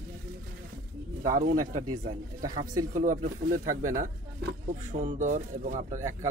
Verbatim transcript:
দারুণ একটা ডিজাইন। এটা হাফ সিল্ক হলেও আপনার ফুলে থাকবে না, খুব সুন্দর এবং আপনার এক